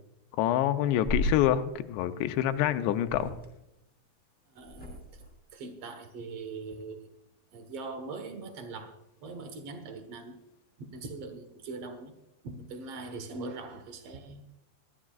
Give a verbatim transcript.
Có nhiều kỹ sư không? Kỹ, có kỹ sư lắp ráp giống như cậu? À, hiện tại thì do mới mới thành lập, mới mở chi nhánh tại Việt Nam nên số lượng chưa đông. Tương lai thì sẽ mở rộng thì sẽ